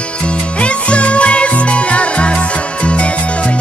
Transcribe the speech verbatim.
(no speech)